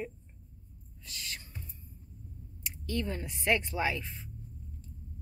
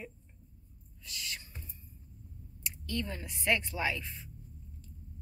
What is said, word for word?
even the sex life.